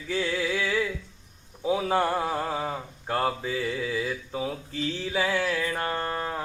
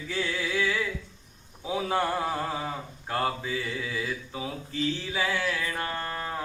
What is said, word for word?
ਗੇ ਉਹਨਾਂ ਕਾਬੇ ਤੋਂ ਕੀ ਲੈਣਾ।